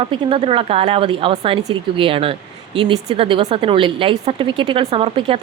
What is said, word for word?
സമർപ്പിക്കുന്നതിനുള്ള കാലാവധി അവസാനിച്ചിരിക്കുകയാണ്. ഈ നിശ്ചിത ദിവസത്തിനുള്ളിൽ ലൈഫ് സർട്ടിഫിക്കറ്റുകൾ സമർപ്പിക്കാത്ത